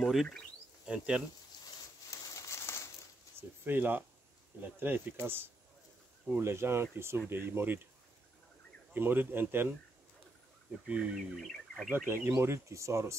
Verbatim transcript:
Hémorroïde interne. Ce feuille-là, il est très efficace pour les gens qui souffrent de hémorroïdes. Hémorroïde interne. Et puis, avec un hémorroïde qui sort aussi.